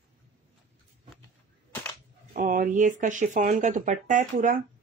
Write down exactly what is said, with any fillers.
और ये इसका शिफॉन का दुपट्टा है पूरा।